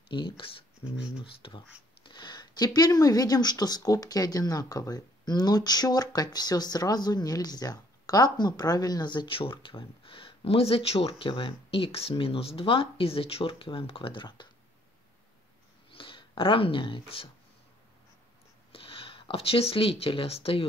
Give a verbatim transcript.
х минус два. Теперь мы видим, что скобки одинаковые, но черкать все сразу нельзя. Как мы правильно зачеркиваем? Мы зачеркиваем х минус два и зачеркиваем квадрат. Равняется. А в числителе остается